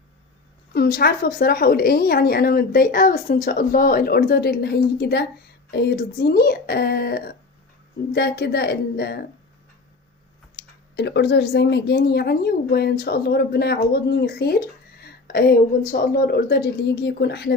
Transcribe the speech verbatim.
مش عارفة بصراحة اقول ايه، يعني انا متضايقة، بس ان شاء الله الاوردر اللي هيجي ده يرضيني. آه ده كده الاوردر زي ما جاني يعني، وان شاء الله ربنا يعوضني خير، آه وان شاء الله الاوردر اللي يجي يكون احلى